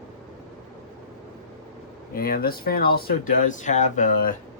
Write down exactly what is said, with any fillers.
And this fan also does have a